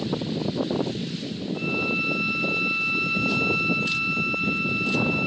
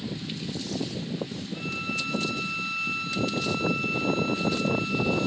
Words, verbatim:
(no speech)